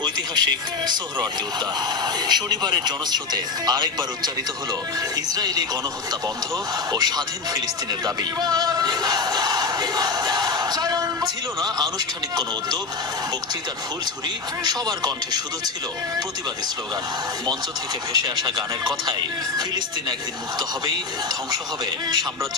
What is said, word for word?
ঐতিহাসিক সোহরাওয়ার্দী উদ্যান। শনিবারের জনস্রোতে আরেকবার উচ্চারিত হলো ইসরায়েলি গণহত্যা বন্ধ ও স্বাধীন ফিলিস্তিনের দাবি। ছিল না আনুষ্ঠানিক কোনো উদ্যোগ, বক্তৃতার ফুলঝুরি, সবার কণ্ঠে শুধু ছিল প্রতিবাদী স্লোগান। মঞ্চ থেকে ভেসে আসা গানের কথাই ফিলিস্তিন একদিন মুক্ত হবেই, ধ্বংস হবে সাম্রাজ্য।